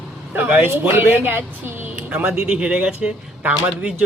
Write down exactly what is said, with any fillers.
তো গাইস বলবেন আমার দিদি হেরে গেছে, তা আমার দিদির